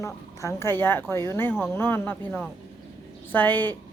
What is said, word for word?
เนาะถังขยะข่อยอยู่ในห้องนอนเนาะพี่น้องใส่